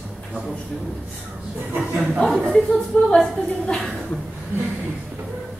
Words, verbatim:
Ako, gusto mo? Oh, gusto mo sa sport, kasi ito sila.